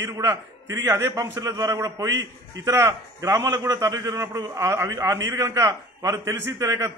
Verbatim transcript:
నీరు కూడా తిరిగి అదే పంప్ సెట్ల ద్వారా కూడా పోయి ఇతర గ్రామాలకు కూడా తరలి జరిగినప్పుడు అవి ఆ నీరు కనుక వారు తెలిసి తెలియక